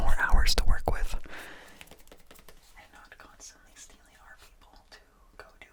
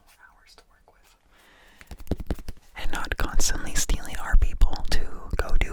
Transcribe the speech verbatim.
more hours to work with and not constantly stealing our people to go do